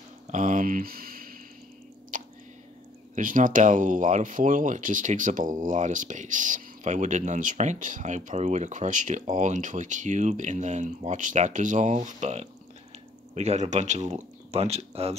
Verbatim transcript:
Um, there's not that a lot of foil, it just takes up a lot of space. If I would have done this right, I probably would have crushed it all into a cube and then watched that dissolve, but we got a bunch of bunch of